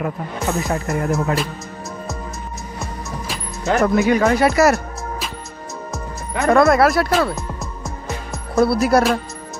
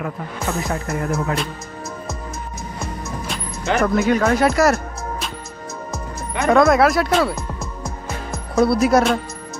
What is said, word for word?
रहा था। सब स्टार्ट करेगा, देखो गाड़ी कर। सब निखिल गाड़ी स्टार्ट कर, करो भाई गाड़ी स्टार्ट करो भाई। खोड़ बुद्धि कर रहा